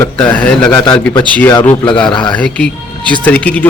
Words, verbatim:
लगता है लगातार विपक्षी आरोप लगा रहा है कि जिस तरीके की जो